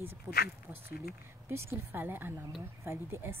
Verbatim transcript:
pour y postuler, puisqu'il fallait en amont valider un